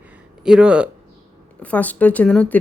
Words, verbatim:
ఈరో ఫస్ట్ వచ్చింది